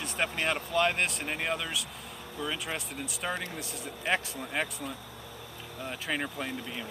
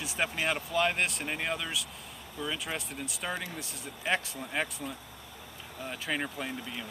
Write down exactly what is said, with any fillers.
Stephanie how to fly this, and any others who are interested in starting. This is an excellent, excellent uh, trainer plane to begin with.